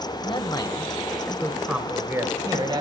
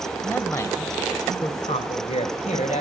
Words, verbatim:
Not mine. Too strong to hear. Here,